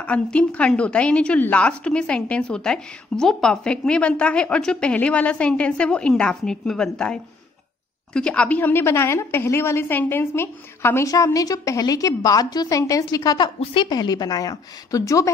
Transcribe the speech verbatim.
अंतिम खंड होता है यानी जो लास्ट में सेंटेंस होता है वो परफेक्ट में बनता है और जो पहले वाला सेंटेंस है वो इंडेफिनिट में बनता है। क्योंकि अभी हमने बनाया ना पहले वाले सेंटेंस में हमेशा हमने जो पहले के बाद जो सेंटेंस लिखा था उसे पहले बनाया, तो जो